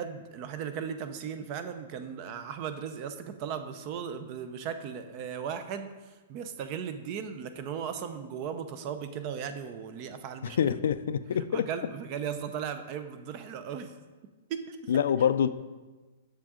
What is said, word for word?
بجد الوحيد اللي كان ليه تمثيل فعلا كان احمد رزق يا اسطى، كان طالع بصوت بشكل آه، واحد بيستغل الدين، لكن هو اصلا من جواه متصابي كده ويعني وليه افعال مش حلوه. فكان فكان يا اسطى طالع قايم بالدور حلو قوي. لا وبرضه